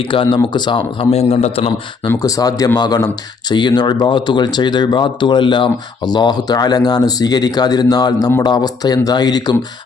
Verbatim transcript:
നമുക്ക് സമയം കണ്ടെത്തണം, നമുക്ക് സാധ്യമാകണം. ചെയ്യുന്ന ഇബാദത്തുകൾ ചെയ്ത ഇബാദത്തുകളെല്ലാം അല്ലാഹു തആല എങ്ങാനും സ്വീകരിക്കാതിരുന്നാൽ നമ്മുടെ അവസ്ഥ എന്തായിരിക്കും?